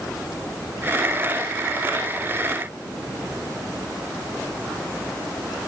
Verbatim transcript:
(no speech)